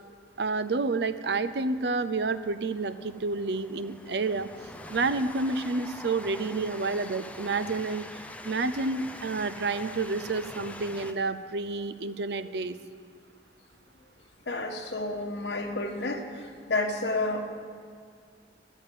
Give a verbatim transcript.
Uh, though, like I think uh, we are pretty lucky to live in era where information is so readily available. Imagine, uh, imagine uh, trying to research something in the pre-internet days. Yeah, so my goodness, that's uh,